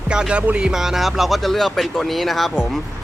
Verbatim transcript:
กาญจนบุรีมานะครับเราก็จะเลือกเป็นตัวนี้นะครับผม